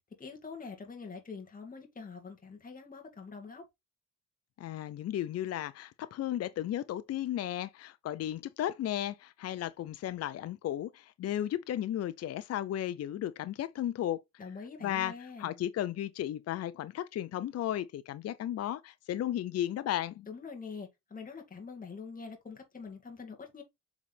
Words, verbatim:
Thì cái yếu tố nào trong cái nghi lễ truyền thống á giúp cho họ vẫn cảm thấy gắn bó với cộng đồng gốc? À, những điều như là thắp hương để tưởng nhớ tổ tiên nè, gọi điện chúc Tết nè, hay là cùng xem lại ảnh cũ đều giúp cho những người trẻ xa quê giữ được cảm giác thân thuộc. Đồng ý với bạn Và nha. họ chỉ cần duy trì vài khoảnh khắc truyền thống thôi thì cảm giác gắn bó sẽ luôn hiện diện đó bạn. Đúng rồi nè, hôm nay rất là cảm ơn bạn luôn nha đã cung cấp cho mình những thông tin hữu ích nha.